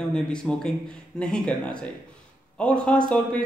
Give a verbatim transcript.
उन्हें भी स्मोकिंग नहीं करना चाहिए। और ख़ास तौर पे